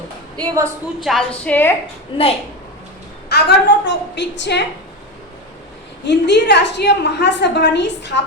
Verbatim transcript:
તે વસ્તુ ચાલશે નહીં. આગળનો ટોપિક છે હિન્દી રાષ્ટ્રીય મહાસભાની સ્થાપના